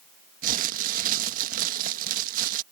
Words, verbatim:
(no speech)